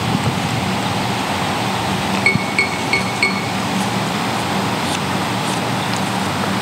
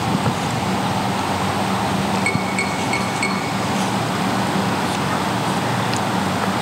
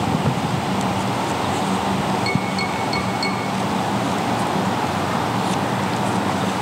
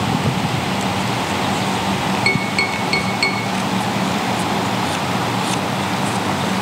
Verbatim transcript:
(no speech)